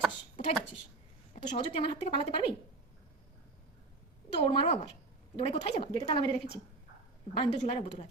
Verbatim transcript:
কোথায় যাচ্ছিস? এত সহজে তুই আমার হাত থেকে পালাতে পারবি? দৌড় মারো আবার। দৌড়ে কোথায় যাবা? গেটে তালা মেরে রেখেছি। বান্ধব ঝুলা রাখবো তোরা।